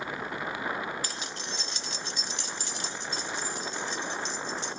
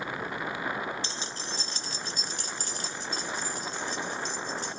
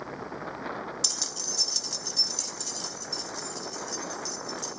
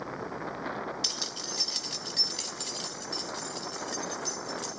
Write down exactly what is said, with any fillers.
(no speech)